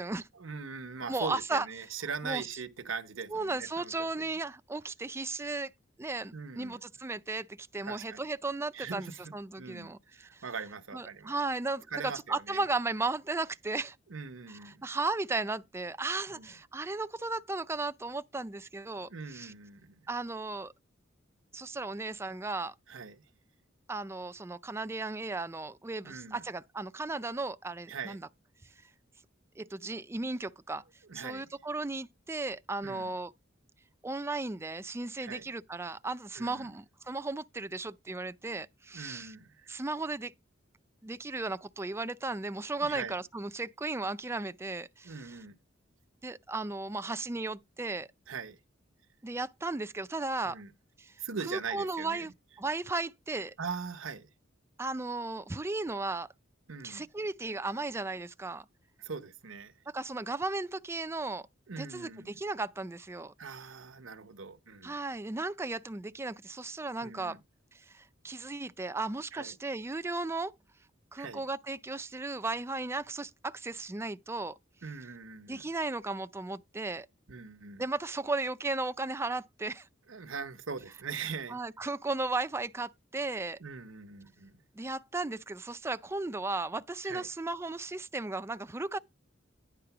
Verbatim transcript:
うん、ま、もう朝、そうですよね。知らなもう、すいしって感じですもんね、そうなんです、早その時。朝に起きて必死でね、荷物うん。詰めてって来て、もうヘ確かに。トヘトんなってたんですよ、そんうん。時でも。分かります分まかります。はい、なだ疲れまからちょっとすよね。頭があんまり回ってなくて、うんうんうん。は？みたいになって、ああ、うん。あれのことだったのかなと思ったんですけど、うんうんうん。あの、そしたらお姉さんがはい。あの、そのカナディアンエアのウェーブスあ、違うん。う、あのカナダのあれはい。なんだ、すえっと、じ移民局か、そういうとはい。ころに行って、あうん。の、オンラインで申請できはい。るから、あんたスマホうん。スマホ持ってるでしょって言われて、うん。スマホででできるようなことを言われたんで、もうしょうがないから、はい。そのチェックインは諦めてうんうん。で、あの、ま、端に寄ってはい。で、やったんですけど、ただ、うん。すぐじゃないで空港のワイすよね。Wi-Fi ってああ、はい。あの、フリーのは、セキうん。ュリティが甘いじゃないですか。そうですね。だからそのガバメント系のうん手続きでうん。きなかったんですよ。ああ、なるほど。うん。はい、で、何回やってもできなくて、そしたらなんか、うんうん。気づいて、あ、もしかしはい。て有料の空港はい。が提供してる Wi-Fi にアクソスアクセスしないと、うんうんうんうん。できないのかもと思って、うんうで、ん。またそこで余計なお金払ってうん、はん、そうですね。はい、空港の Wi-Fi 買ってうんうんうんうん。で、やったんですけど、そしたら今度は私はい。のスマホのシステムがなんか古か